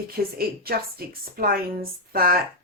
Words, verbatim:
because it just explains that